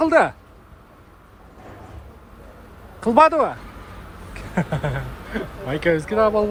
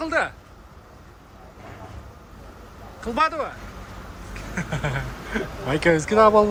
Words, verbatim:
Qildi. Qilmadi-mi? Mayka o'zga